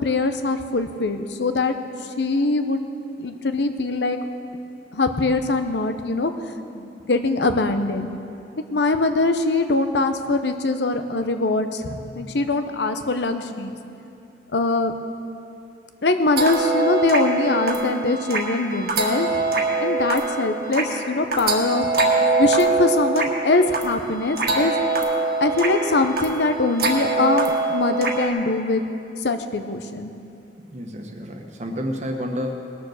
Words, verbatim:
prayers are fulfilled, so that she would literally feel like her prayers are not, you know, getting abandoned. Like my mother, she don't ask for riches or uh, rewards. Like she don't ask for luxuries. Uh, like mothers, you know, they only ask that their children live well, and that selfless, you know, power of wishing for someone else's happiness is, I feel like, something that only a mother can do with such devotion. Yes, yes, you're right. Sometimes I wonder